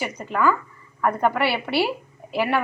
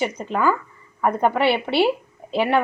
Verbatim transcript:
எடுத்துக்கலாம். அதுக்கப்புறம் எப்படி எண்ணெய்